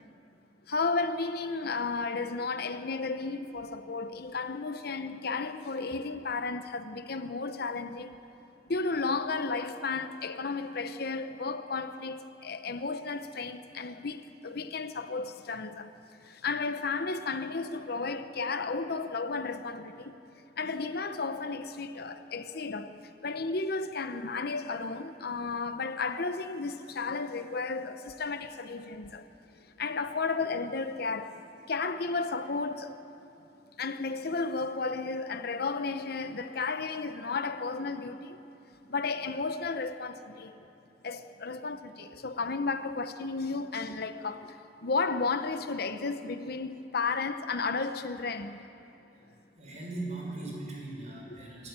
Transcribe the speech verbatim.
However, meaning uh, does not eliminate the need for support. In conclusion, caring for aging parents has become more challenging due to longer lifespans, economic pressure, work conflicts, e- emotional strains, and weak, weakened support systems. And when families continues to provide care out of love and responsibility, and the demands often exceed, uh, exceed when individuals can manage alone, uh, but addressing this challenge requires systematic solutions and affordable elder care, caregiver supports, and flexible work policies and recognition that caregiving is not a personal duty but an emotional responsibility. As responsibility. So coming back to questioning you and like uh, what boundaries should exist between parents and adult children? Healthy boundaries between uh, parents